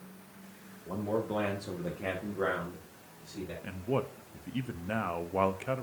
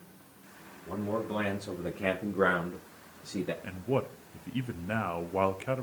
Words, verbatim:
One more glance over the camping ground to see that. And what if even now, while Cat